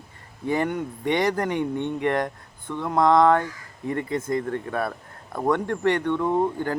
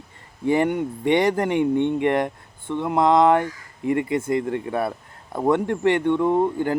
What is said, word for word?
என் வேதனை நீங்க சுகமாய் இருக்க செய்திருக்கிறார். ஒன்று பேதுரு இரண்டு